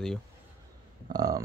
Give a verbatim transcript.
you. Um,